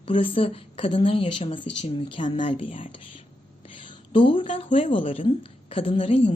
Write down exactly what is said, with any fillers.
Burası kadınların yaşaması için mükemmel bir yerdir. Doğurgan Huevo'ların kadınların